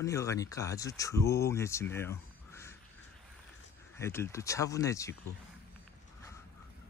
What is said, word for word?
손이가 가니까 아주 조용해지네요. 애들도 차분해지고.